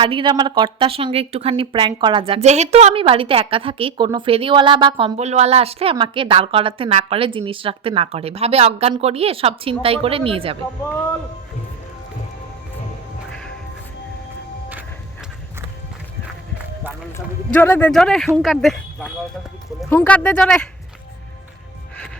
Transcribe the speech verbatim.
বাড়ির আমার কর্তার সঙ্গে একটুখানি প্র্যাঙ্ক করা যাক। যেহেতু আমি বাড়িতে একা থাকি, কোনো ফেরিওয়ালা বা কম্বলওয়ালা আসলে আমাকে দাঁড় করাতে না করে, জিনিস রাখতে না করে, ভাবে অজ্ঞান করিয়ে সব ছিনতাই করে নিয়ে যাবে। জোরে দে, জোরে হুঙ্কার দে, হুঙ্কার দে জোরে।